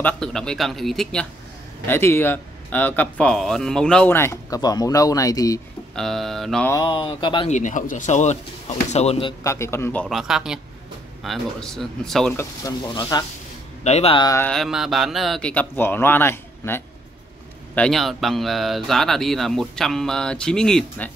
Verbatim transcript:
bác tự đóng cái căng theo ý thích nhá. Đấy thì uh, cặp vỏ màu nâu này, cặp vỏ màu nâu này thì uh, nó các bác nhìn này hậu sẽ sâu hơn, hậu sẽ sâu hơn các, các cái con vỏ loa khác nhé. Đấy, sâu hơn các con vỏ loa khác. Đấy và em bán cái cặp vỏ loa này đấy. Đấy nhá, bằng uh, giá là đi là một trăm chín mươi nghìn đấy.